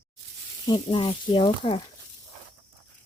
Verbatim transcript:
เห็ดหนาเขียวค่ะ